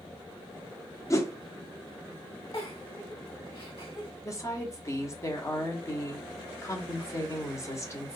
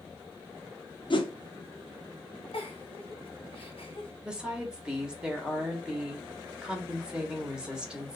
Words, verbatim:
Besides these, there are the compensating resistance